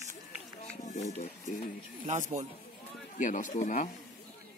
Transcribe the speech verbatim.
Last ball. Yeah, last ball now.